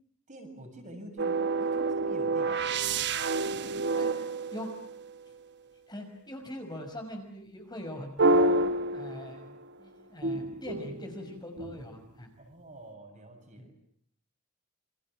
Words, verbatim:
电，我记得 YouTube YouTube 上面有，有 YouTube 上面会有很多呃呃电影、电视剧都都有啊。